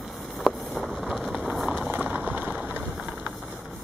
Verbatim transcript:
(no speech)